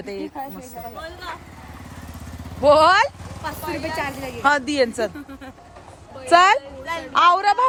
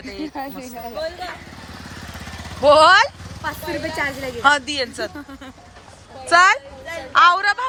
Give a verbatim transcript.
बोल पाचशे रुपये चार्ज लागेल. हा दियन चल चल आवरा.